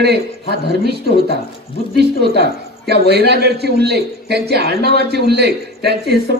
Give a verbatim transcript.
हा धर्मिष्ठ होता, बुद्धिष्ठ होता. त्या वैरागडचे उल्लेख, त्यांचे आडनावाचे उल्लेख, त्यांचे हे